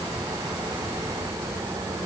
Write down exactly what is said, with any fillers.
(no speech)